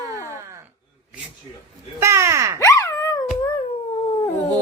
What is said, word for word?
빵! 빵! 오호.